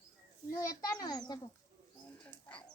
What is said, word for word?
నువ్వు ఎత్తాను చెప్పు.